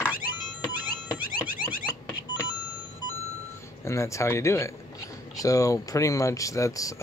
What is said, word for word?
And that's how you do it. So pretty much that's